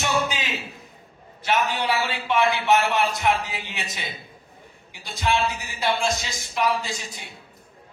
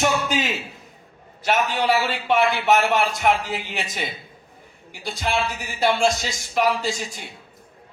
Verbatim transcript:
শক্তি জাতীয় নাগরিক পার্টি বারবার ছাড় দিয়ে গিয়েছে, কিন্তু ছাড় দিতে দিতে আমরা শেষ প্রান্তে এসেছি।